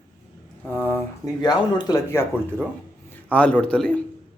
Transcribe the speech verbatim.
ನೀವು ಯಾವ ಲೋಟದಲ್ಲಿ ಅಕ್ಕಿ ಹಾಕ್ಕೊಳ್ತೀರೋ ಆ ಲೋಟದಲ್ಲಿ